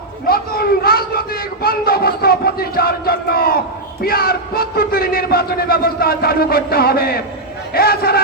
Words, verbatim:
নতুন রাজনৈতিক বন্দোবস্ত প্রতিষ্ঠার জন্য পিআর পদ্ধতির নির্বাচনী ব্যবস্থা চালু করতে হবে। এছাড়া